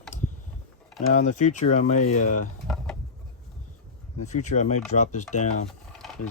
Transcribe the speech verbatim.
Now in the future I may uh, in the future I may drop this down.